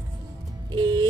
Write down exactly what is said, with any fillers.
एक